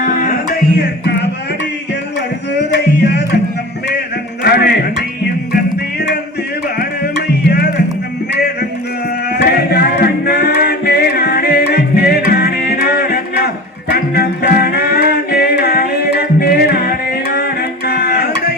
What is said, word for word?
காவடிகள் வருகுதையா தங்கம் மேதங்கள் அன்னையும் கந்திரந்து வாருமையா தங்கம் மேதங்கள் நானே நானே நானே நானே நானே தன்னம் தானா